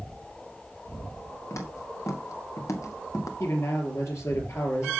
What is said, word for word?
Even now, the legislative power is